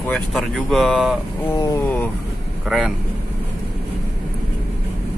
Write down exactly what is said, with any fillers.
Quester juga, uh keren.